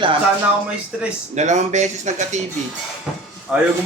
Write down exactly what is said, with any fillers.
Sana ako may stress. Dalawang beses nagka-T V. Ayaw